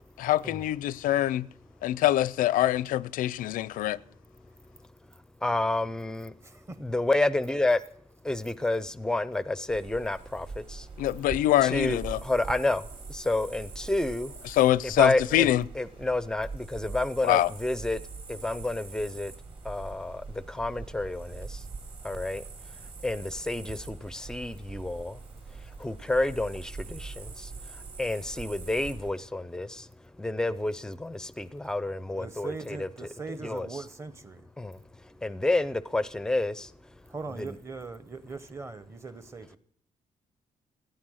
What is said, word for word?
how can you discern and tell us that our interpretation is incorrect? Um, the way I can do that is because, one, like I said, you're not prophets. No, but you aren't two, either, though. Hold on, I know. So, and two... So it's self-defeating? I, if, if, no, it's not, because if I'm going to wow. visit, if I'm going to visit uh, the commentary on this, all right, and the sages who precede you all, who carried on these traditions, and see what they voiced on this, then their voice is going to speak louder and more the authoritative sages, to, the to yours. Of what century? Mm-hmm. And then the question is... Hold on, the, you're, you're, you're Shia. You said the sages.